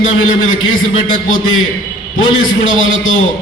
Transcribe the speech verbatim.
వీళ్ళ మీద కేసులు పెట్టకపోతే పోలీసు కూడా వాళ్ళతో